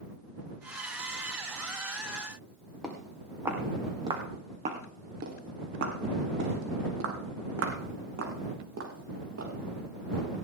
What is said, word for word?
(no speech)